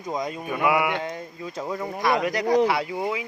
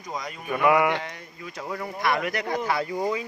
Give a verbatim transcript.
chùa dùng nó vô chỗ trong thả rồi chắc cả thả vô